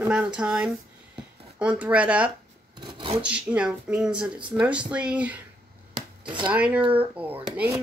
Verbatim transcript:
amount of time on ThredUp, which, you know, means that it's mostly designer or name